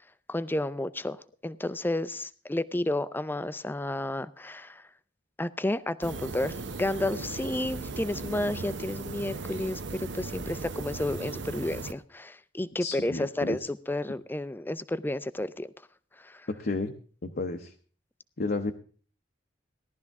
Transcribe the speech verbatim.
conlleva mucho. Entonces le tiro a más a... ¿A qué? A Dumbledore. Gandalf sí, tiene su magia, tiene su miércoles, pero pues siempre está como en, su- en supervivencia. Y qué pereza Sí, estar en, super, en, en supervivencia todo el tiempo. ok, me parece. ¿Y el A F I?